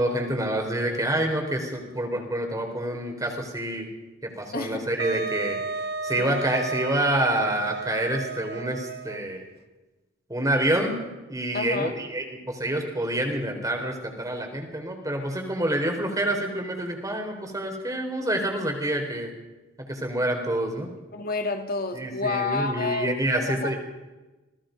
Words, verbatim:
Gente nada más de que, ay, no, que es, por, por, por, te voy a poner un caso así que pasó en la serie de que se iba a caer, se iba a caer este, un, este, un avión y, él, y pues ellos podían intentar rescatar a la gente, ¿no? Pero pues él como le dio flojera simplemente dijo, ay, no, pues ¿sabes qué? Vamos a dejarlos aquí a que, a que se mueran todos, ¿no? Mueran todos. Sí, sí, wow. y, y, y así se...